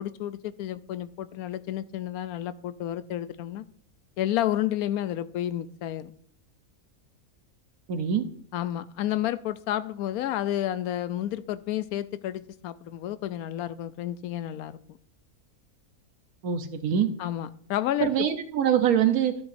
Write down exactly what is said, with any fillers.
புடிச்சு, புடிச்சு கொஞ்சம் கொஞ்சம் போட்டு நல்லா சின்ன சின்னதா நல்லா போட்டு வறுத்து எடுத்துட்டோம்னா, எல்லா உருண்டையிலயுமே அதில போய் மிக்ஸ் ஆயிரும். சரி. ஆமா. அந்த மாரி போட்டு சாப்பிடும்போது, அது அந்த முந்திரி பருப்பையும் சேர்த்து கடிச்சு சாப்பிடும்போது கொஞ்சம் நல்லாயிருக்கும். கிரன்ச்சிங்கா நல்லாயிருக்கும். ஓ! சரி. ஆமா. ரவா அப்புறம் லட்டு வேற என்ன உணவுகள் வந்து